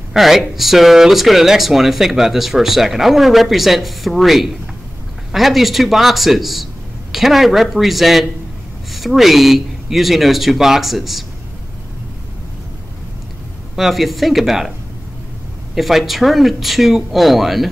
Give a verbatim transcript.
All right, so let's go to the next one and think about this for a second. I want to represent three. I have these two boxes. Can I represent three using those two boxes? Well, if you think about it, if I turn the two on,